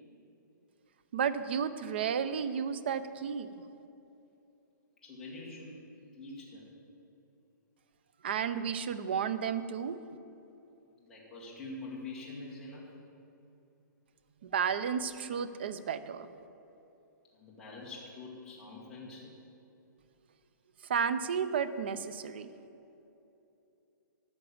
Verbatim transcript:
But youth rarely use that key. So when you should teach them, And we should want them to. like positive motivation is enough, Balanced truth is better. and the balanced truth sound fancy. Fancy but necessary.